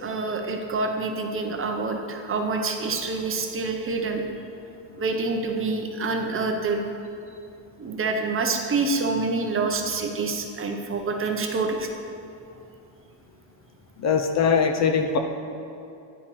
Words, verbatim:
Uh, it got me thinking about how much history is still hidden, waiting to be unearthed. There must be so many lost cities and forgotten stories. That's the exciting part.